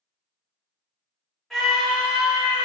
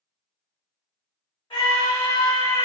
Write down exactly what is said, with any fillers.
(no speech)